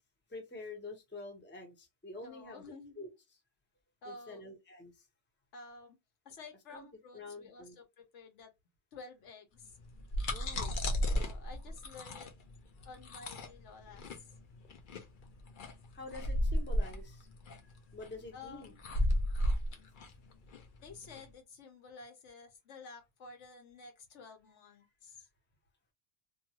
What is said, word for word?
prepare those twelve eggs. We only have the No. fruits instead of um, eggs. um, aside As long from as it's fruits, we round one. also prepared that twelve eggs. Oh, Uh, I just learned it on my lolas. how does it symbolize? What does it mean? Um, they said it symbolizes the luck for the next twelve months.